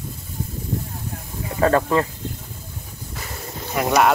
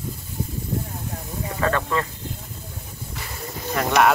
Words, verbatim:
Ta độc luôn. Hàng lạ.